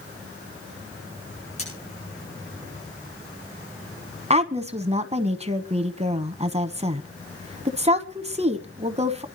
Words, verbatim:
Agnes was not by nature a greedy girl, as I have said, but self-conceit will go